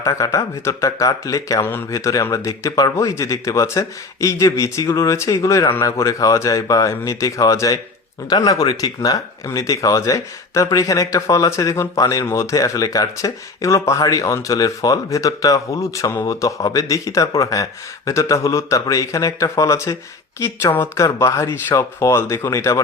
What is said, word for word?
কাটা কাটা, ভেতরটা কাটলে কেমন ভেতরে আমরা দেখতে পারবো। এই যে দেখতে পাচ্ছেন এই যে বিচিগুলো রয়েছে এগুলোই রান্না করে খাওয়া যায় বা এমনিতেই খাওয়া যায়, রান্না করে ঠিক না এমনিতেই খাওয়া যায়। তারপরে এখানে একটা ফল আছে দেখুন পানির মধ্যে আসলে কাটছে, এগুলো পাহাড়ি অঞ্চলের ফল, ভেতরটা হলুদ সম্ভবত হবে, দেখি তারপর, হ্যাঁ ভেতরটা হলুদ। তারপরে এখানে একটা ফল আছে, কি চমৎকার বাহারি সব ফল দেখুন, এটা আবার